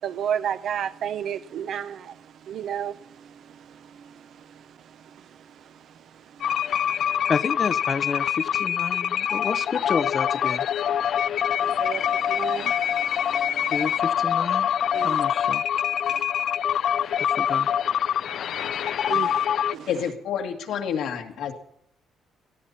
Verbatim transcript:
the Lord thy God fainteth not, you know. I think that's Isaiah fifty-nine. What scripture was that again? Is it fifty-nine? I'm not sure. I forgot. Is it forty twenty-nine? I